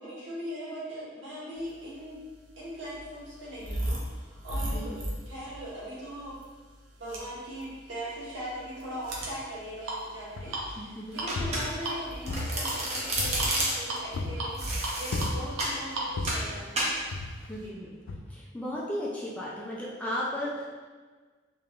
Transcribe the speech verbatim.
Actually, yeah, but maybe in in platforms पे नहीं है। और खैर अभी तो भगवान की दया से शायद अभी थोड़ा और टाइम लगेगा मुझे जाने में। बहुत ही अच्छी बात है, मतलब आप